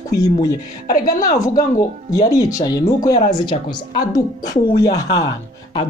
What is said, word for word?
aratwimuye. Arega navuga ngo yaricaye nuko yarazi cyakoze, adukuye ahantu